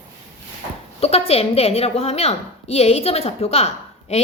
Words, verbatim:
똑같이 엠 대 엔이라고 하면 이 A점의 좌표가